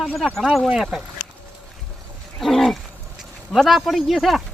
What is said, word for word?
બધા ઘણા હોય હતા બધા પડી ગયા છે